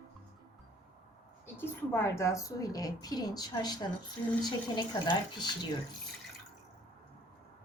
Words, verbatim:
iki su bardağı su ile pirinç haşlanıp suyunu çekene kadar pişiriyoruz.